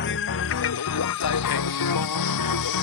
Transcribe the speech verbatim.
(no speech)